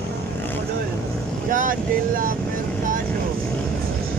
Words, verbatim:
Daniela Mercado.